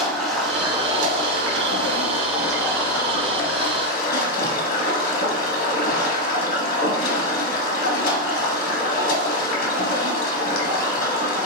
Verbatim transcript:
(no speech)